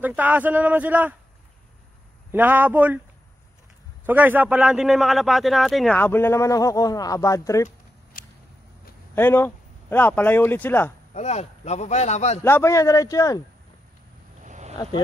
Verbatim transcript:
Nagtaasan na naman sila. Hinahabol. So guys, ah, palanding na yung mga kalapati natin. Hinahabol na naman ng hoko. Nakaka-bad trip. Ayun o. Wala, palayo ulit sila. Wala, laban pa yan, laban. Laban yan, diretso yan. Ate.